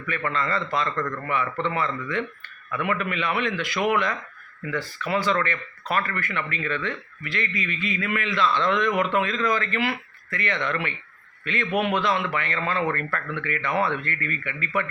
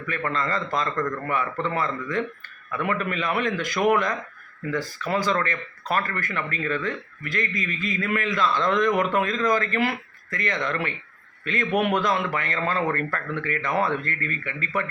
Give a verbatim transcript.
Play பண்ணாங்க. அது பார்க்குறதுக்கு ரொம்ப அற்புதமாக இருந்தது. அது மட்டும் இல்லாமல் இந்த ஷோவில் இந்த கமல் சாரோடைய கான்ட்ரிபியூஷன் அப்படிங்கிறது விஜய் டிவிக்கு இனிமேல் தான், அதாவது ஒருத்தவங்க இருக்கிற வரைக்கும் தெரியாது அருமை, வெளியே போகும்போது தான் வந்து பயங்கரமான ஒரு இம்பாக்ட் வந்து கிரியேட் ஆகும். அது விஜய் டிவி கண்டிப்பாக